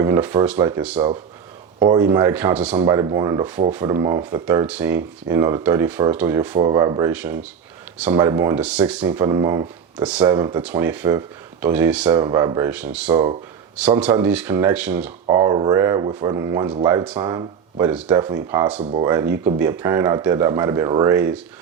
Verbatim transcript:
even the first like yourself. Or you might encounter somebody born on the fourth of the month, the thirteenth, you know, the thirty-first, those are your four vibrations. Somebody born the sixteenth of the month, the seventh, the twenty-fifth, those are your seven vibrations. So sometimes these connections are rare within one's lifetime, but it's definitely possible. And you could be a parent out there that might have been raised